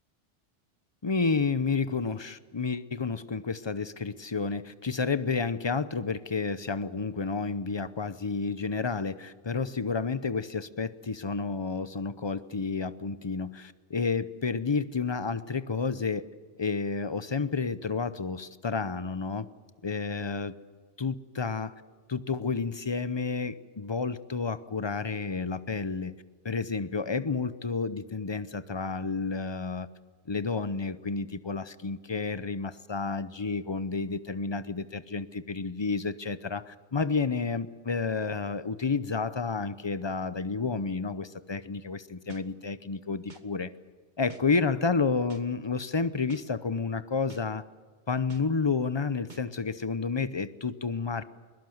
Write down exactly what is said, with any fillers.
Mi mi riconosc mi riconosco in questa descrizione. Ci sarebbe anche altro perché siamo comunque, no, in via quasi generale, però sicuramente questi aspetti sono sono colti a puntino. E per dirti una altre cose, ehm, ho sempre trovato strano, no, ehm, tutta tutto quell'insieme volto a curare la pelle. Per esempio, è molto di tendenza tra l le donne, quindi tipo la skincare, i massaggi con dei determinati detergenti per il viso, eccetera, ma viene, ehm, utilizzata anche da dagli uomini, no, questa tecnica, questo insieme di tecniche o di cure. Ecco, io in realtà l'ho mhmm, l'ho sempre vista come una cosa fannullona, nel senso che secondo me è tutto un mar